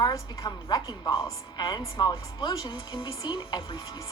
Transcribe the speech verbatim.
Stars become wrecking balls, and small explosions can be seen every few seconds.